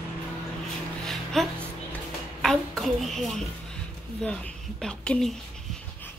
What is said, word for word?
I would go on the balcony